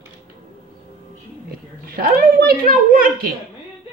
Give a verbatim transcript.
I don't know why it's not working.